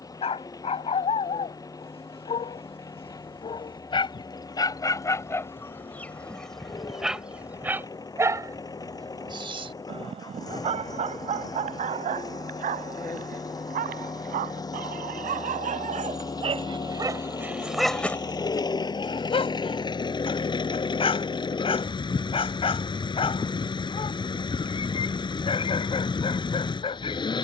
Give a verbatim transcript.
(no speech)